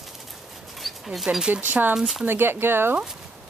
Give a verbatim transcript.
They've been good chums from the get-go.